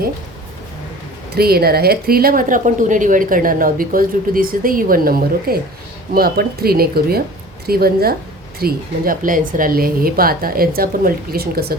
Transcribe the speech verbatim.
Three येणार आहे. थ्रीला मात्र आपण टूने डिवाइड करणार नाहोत because due to this is the even number. Okay, मग आपण थ्रीने करूया. थ्री वन जा थ्री म्हणजे आपला आन्सर आले आहे. हे पहा आता यांचं आपण मल्टिप्लिकेशन कसं